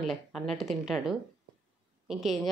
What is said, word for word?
లే అన్నట్టు తింటాడు. ఇంకేం